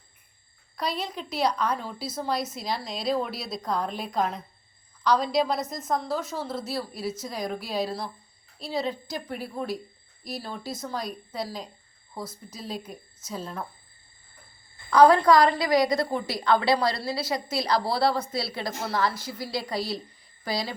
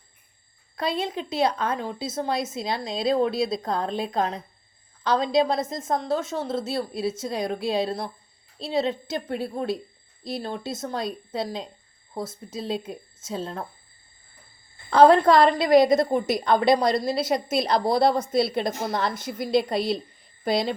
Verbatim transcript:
കയ്യിൽ കിട്ടിയ ആ നോട്ടീസുമായി സിനാൻ നേരെ ഓടിയത് കാറിലേക്കാണ്. അവൻ്റെ മനസ്സിൽ സന്തോഷവും ധൃതിയും ഇരച്ചു കയറുകയായിരുന്നു. ഇനി ഒരൊറ്റ പിടികൂടി ഈ നോട്ടീസുമായി തന്നെ ഹോസ്പിറ്റലിലേക്ക് ചെല്ലണം. അവൻ കാറിൻ്റെ വേഗത കൂട്ടി അവിടെ മരുന്നിൻ്റെ ശക്തിയിൽ അബോധാവസ്ഥയിൽ കിടക്കുന്ന അൻഷിഫിൻ്റെ കയ്യിൽ പേന